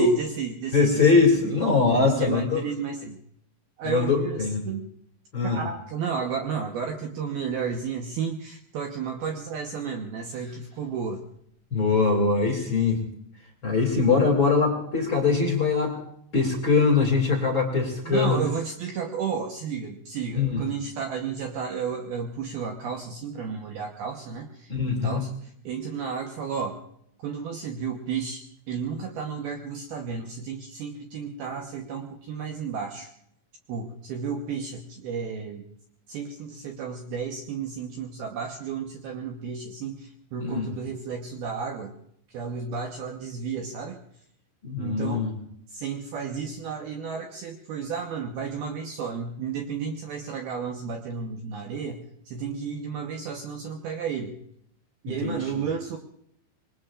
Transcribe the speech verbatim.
dezesseis. dezesseis? Nossa, que mandou... feliz mais cedo. Aí mandou... eu assim, caraca. Não agora, não, agora que eu tô melhorzinho assim, tô aqui, mas pode usar essa mesmo, nessa aí que ficou boa. Boa, boa, aí sim. Aí sim, bora, bora lá pescar. Daí a gente vai lá pescando, a gente acaba pescando. Não, eu vou te explicar. Oh, se liga, se liga. Hum. Quando a gente tá, a gente já tá, eu, eu puxo a calça assim pra não molhar a calça, né? Hum. Tal, entro na água e falo, ó, quando você vê o peixe, ele nunca tá no lugar que você tá vendo. Você tem que sempre tentar acertar um pouquinho mais embaixo. Tipo, você vê o peixe aqui, é, sempre tenta acertar uns dez, quinze centímetros abaixo de onde você tá vendo o peixe, assim, por hum. conta do reflexo da água, que a luz bate, ela desvia, sabe? Hum. Então, sempre faz isso na, e na hora que você for usar, mano, vai de uma vez só. Independente se você vai estragar o lance batendo na areia, você tem que ir de uma vez só, senão você não pega ele. E aí, mano, eu lanço